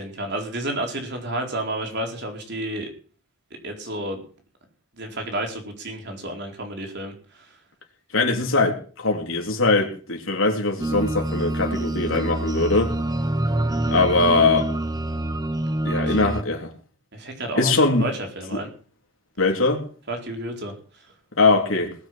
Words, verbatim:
kann. Also die sind natürlich unterhaltsam, aber ich weiß nicht, ob ich die jetzt so den Vergleich so gut ziehen kann zu anderen Comedy-Filmen. Ich meine, es ist halt Comedy. Es ist halt, ich weiß nicht, was ich sonst noch für eine Kategorie reinmachen würde. Aber ja, innerhalb, ja. Mir fällt gerade auch ist schon ein deutscher Film ein. Welcher? Fuck you, Goethe. Ah, okay.